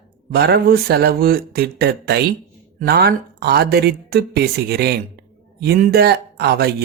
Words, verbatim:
வரவு செலவு திட்டத்தை நான் ஆதரித்து பேசுகிறேன். இந்த அவையில்